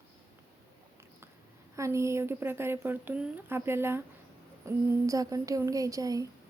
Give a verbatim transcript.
आणि हे योग्य प्रकारे परतून आपल्याला झाकण ठेवून घ्यायचे आहे.